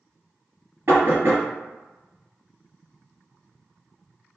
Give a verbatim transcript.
(no speech)